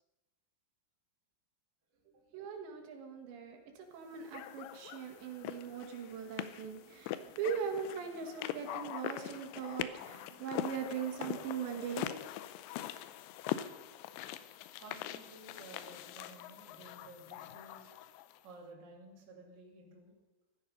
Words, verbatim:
You are not alone there. It's a common affliction in the modern world, I think. Do you ever find yourself getting lost in thought while we are doing something mundane? Constantly, uh, when there's a digital or the dining suddenly into